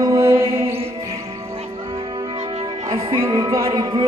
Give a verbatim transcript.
I feel your body break.